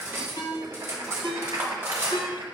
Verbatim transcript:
(no speech)